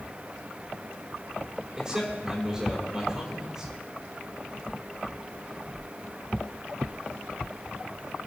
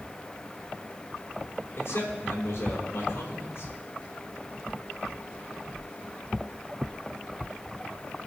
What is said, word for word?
Accept, mademoiselle, my compliments.